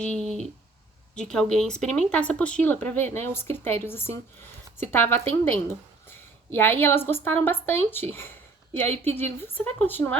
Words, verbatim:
de, de que alguém experimentasse a apostila pra ver, né, os critérios, assim, se tava atendendo. E aí elas gostaram bastante. E aí pediram, você vai continuar?